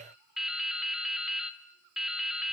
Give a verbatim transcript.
(no speech)